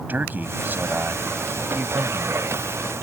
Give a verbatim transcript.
turkey, said I. What are you thinking?